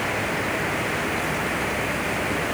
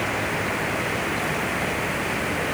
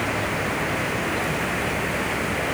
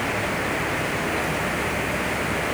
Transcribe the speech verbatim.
(no speech)